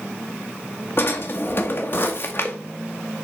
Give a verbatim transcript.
(no speech)